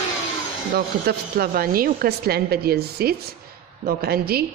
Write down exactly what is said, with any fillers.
دونك ضفت لافاني وكاس العنبه ديال الزيت. دونك عندي